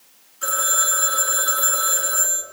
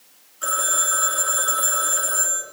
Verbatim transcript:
(no speech)